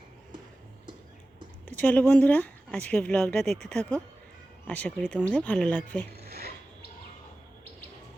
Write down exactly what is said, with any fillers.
তো চলো বন্ধুরা, আজকের ব্লগটা দেখতে থাকো, আশা করি তোমাদের ভালো লাগবে।